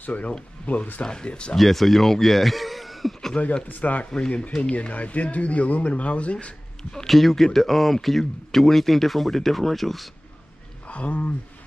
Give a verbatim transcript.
so I don't blow the stock diffs out. Yeah, so you don't, yeah. Because I got the stock ring and pinion. I did do the aluminum housings. Can you get the, um, can you do anything different with the differentials? Um...